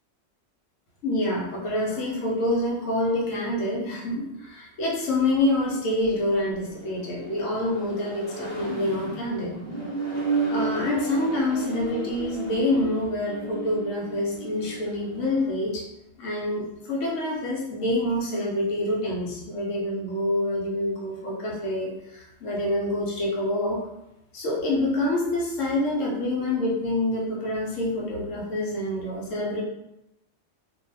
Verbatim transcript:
Yeah, paparazzi photos are called candid. Yet so many are staged or anticipated. We all know that it's definitely not candid. Uh, and sometimes celebrities they know where photographers usually will wait, and photographers they know celebrity routines where they will go, where they will go for cafe, where they will go to take a walk. So it becomes this silent agreement between the paparazzi photographers and uh, celebrity.